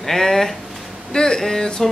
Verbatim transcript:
ね。で、えー、その